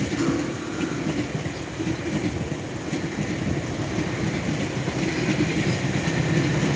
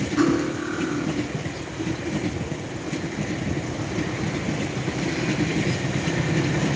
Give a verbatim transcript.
(no speech)